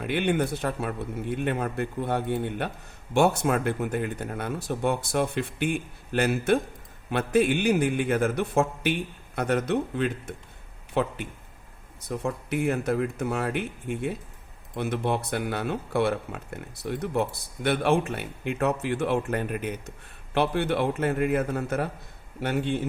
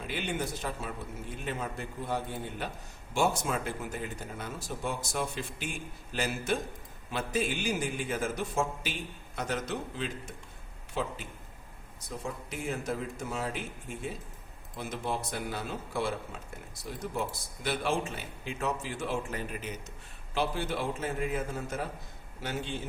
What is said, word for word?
ಮಾಡಿ ಎಲ್ಲಿಂದ ಸಹ ಸ್ಟಾರ್ಟ್ ಮಾಡ್ಬೋದು. ನಿಮಗೆ ಇಲ್ಲೇ ಮಾಡಬೇಕು ಹಾಗೇನಿಲ್ಲ, ಬಾಕ್ಸ್ ಮಾಡಬೇಕು ಅಂತ ಹೇಳ್ತೇನೆ ನಾನು. So box of fifty length ಮತ್ತು ಇಲ್ಲಿಂದ ಇಲ್ಲಿಗೆ ಅದರದ್ದು ಫಾರ್ಟಿ ಅದರದ್ದು ವಿಡ್ತ್ ಫಾರ್ಟಿ. ಸೊ ಫಾರ್ಟಿ ಅಂತ ವಿಡ್ತ್ ಮಾಡಿ ಹೀಗೆ ಒಂದು ಬಾಕ್ಸನ್ನು ನಾನು ಕವರ್ ಅಪ್ ಮಾಡ್ತೇನೆ. ಸೊ ಇದು ಬಾಕ್ಸ್, ಇದರದ್ದು ಔಟ್ಲೈನ್, ಈ ಟಾಪ್ ವ್ಯೂದು ಔಟ್ಲೈನ್ ರೆಡಿ ಆಯಿತು. ಟಾಪ್ ವ್ಯೂದು ಔಟ್ಲೈನ್ ರೆಡಿ ಆದ ನಂತರ ನನಗೆ